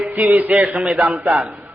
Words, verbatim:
వ్యక్తి విశేషం ఇదంతా.